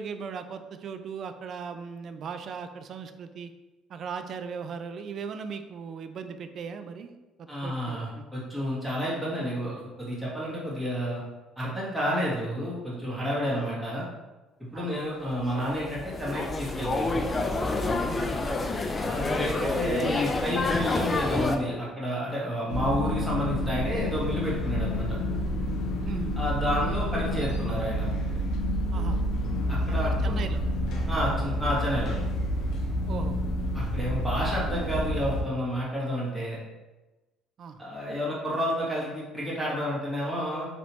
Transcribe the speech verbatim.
పెరిగిపోయాడు. ఆ కొత్త చోటు, అక్కడ హ్మ్, భాష, అక్కడ సంస్కృతి, అక్కడ ఆచార వ్యవహారాలు ఇవేమన్నా మీకు ఇబ్బంది పెట్టాయా మరి? కొత్త ఆ! చోటుకెళ్ళినప్పుడు? కొంచెం చాలా ఇబ్బందండి. కొ కొద్దిగా చెప్పాలంటే కొద్దిగా అర్థం కాలేదు. కొంచెం హడావిడి ఆ! అనమాట. ఇప్పుడు ఆహా! నేను ఆహ్, మా నాన్నేంటంటే చెన్నైకి You తీసుకెళ్ళిపోయాడు. always got one government ఎప్పుడైతే ఈ స్పైస్ మిల్ ఏదో ఉంది. అక్కడ అంటే ఆహ్, మా ఊరికి సంబంధించిన ఆయనే ఏదో మిల్ పెట్టుకున్నాడనమాట. హ్మ్. ఆ! దానిలో పనికి చేరుకున్నారాయన. ఆహా! అక్కడ అక్కడ చెన్నైలో. ఆ! చెన్ ఆ! చెన్నైలో. ఓహో! అక్కడేమో భాష అర్థం కాదు. ఎవరితోనో మాట్లాడదామంటే ఆ! ఆహ్, ఏమన్నా కుర్రోళ్ళతో కలిసి క్రికెట్ ఆడదాం అంటేనేమో